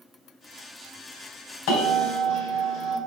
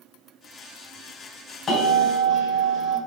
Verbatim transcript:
(no speech)